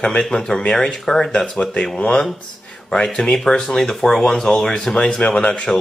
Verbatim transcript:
commitment or marriage card. That's what they want, right? To me personally, the four oh ones always reminds me of an actual